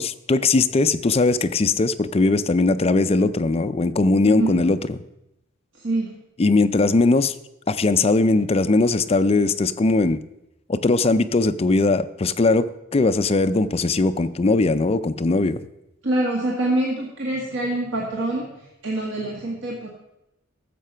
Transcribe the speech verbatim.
tú existes y tú sabes que existes porque vives también a través del otro, ¿no? O en comunión con el otro. Sí, Y mientras menos afianzado y mientras menos estable estés como en otros ámbitos de tu vida, pues claro que vas a ser algo posesivo con tu novia, ¿no? O con tu novio. claro, o sea, también tú crees que hay un patrón en donde la gente, pues,